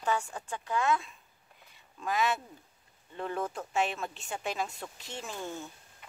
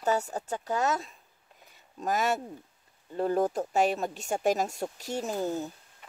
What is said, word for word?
prutas at saka magluluto tayo, maggisa tayo ng zucchini.